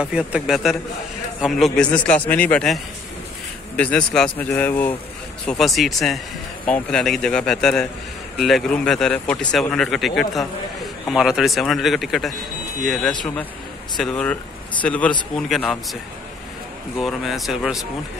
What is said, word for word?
काफ़ी हद तक बेहतर। हम लोग बिज़नेस क्लास में नहीं बैठे हैं, बिज़नेस क्लास में जो है वो सोफ़ा सीट्स हैं, पाँव फैलाने की जगह बेहतर है, लेग रूम बेहतर है। फोर्टी सेवन हंड्रेड का टिकट था, हमारा थर्टी सेवन हंड्रेड का टिकट है। ये रेस्ट रूम है सिल्वर सिल्वर स्पून के नाम से, गौर में सिल्वर स्पून।